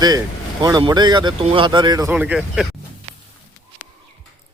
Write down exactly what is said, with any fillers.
ਤੇ ਹੁਣ ਮੁੜੇਗਾ ਤੇ ਤੂੰ ਸਾਡਾ ਰੇਟ ਸੁਣ ਕੇ